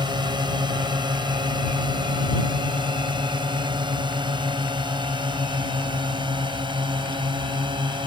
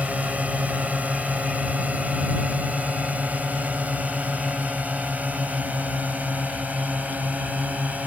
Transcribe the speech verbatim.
(no speech)